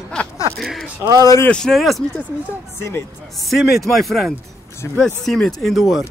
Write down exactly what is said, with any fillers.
هذا شنو هي سميتها سميتها؟ سيميت. سيميت ماي فريند. Best cement in the world.